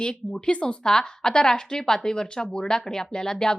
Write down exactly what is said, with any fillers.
एक मोठी संस्था आता राष्ट्रीय पातळीवरच्या बोर्डाकडे आपल्याला द्यावी